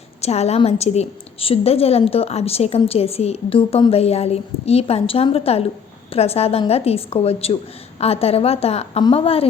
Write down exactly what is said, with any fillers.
చాలా మంచిది. శుద్ధ జలంతో అభిషేకం చేసి ధూపం వేయాలి. ఈ పంచామృతాలు ప్రసాదంగా తీసుకోవచ్చు. ఆ తర్వాత అమ్మవారిని